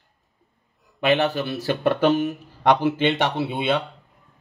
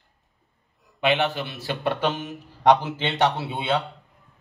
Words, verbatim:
पहिला सर्वप्रथम आपण तेल टाकून घेऊया.